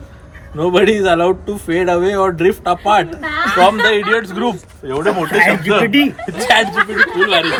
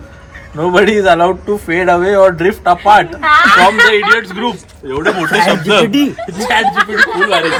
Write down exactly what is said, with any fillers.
Nobody is allowed to fade away or drift apart from the idiots group. एवढे मोठे शब्द. ChatGPT फुल भारी.